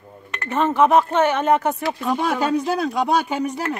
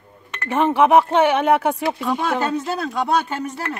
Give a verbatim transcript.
Lan kabakla alakası yok bizim. Kabağı temizlemen, kabağı temizleme.